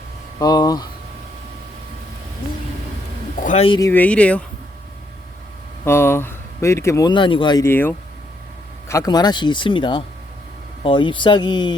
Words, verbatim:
어, 과일이 왜 이래요? 어, 왜 이렇게 못난이 과일이에요? 가끔 하나씩 있습니다. 어, 잎사귀